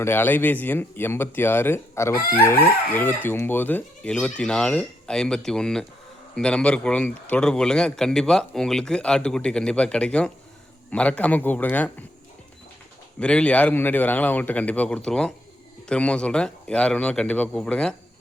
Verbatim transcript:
என்னுடைய அலைபேசி எண் எண்பத்தி ஆறு அறுபத்தி ஏழு எழுபத்தி ஒம்பது எழுபத்தி நாலு ஐம்பத்தி ஒன்று. இந்த நம்பருக்கு தொடர்பு கொள்ளுங்கள். கண்டிப்பாக உங்களுக்கு ஆட்டுக்குட்டி கண்டிப்பாக கிடைக்கும். மறக்காமல் கூப்பிடுங்க. விரைவில் யார் முன்னாடி வராங்களோ அவங்கள்ட்ட கண்டிப்பாக கொடுத்துருவோம். திரும்பவும் சொல்கிறேன், யார் வேணாலும் கண்டிப்பாக கூப்பிடுங்க.